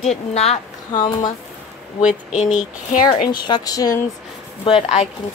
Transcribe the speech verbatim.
Did not come with any care instructions, but I can